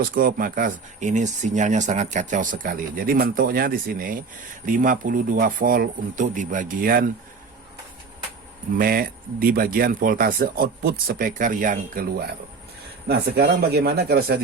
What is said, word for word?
maka ini sinyalnya sangat kacau sekali. Jadi mentoknya di sini lima puluh dua volt untuk di bagian me, di bagian voltase output speaker yang keluar. Nah, sekarang bagaimana kalau saya